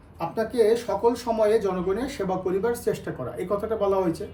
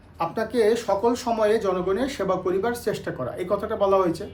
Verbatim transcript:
আপনাকে সকল সময়ে জনগণের সেবা করিবার চেষ্টা করা, এই কথাটা বলা হয়েছে।